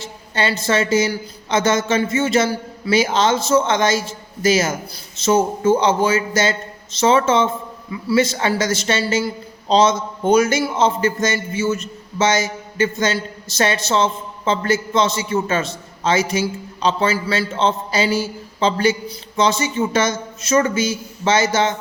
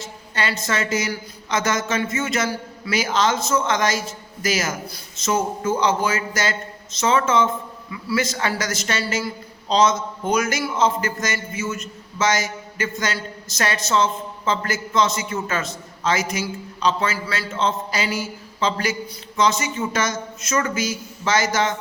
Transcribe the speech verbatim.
and certain other confusion may also arise there. So to avoid that sort of misunderstanding or holding of different views by different sets of public prosecutors, I think appointment of any public prosecutor should be by the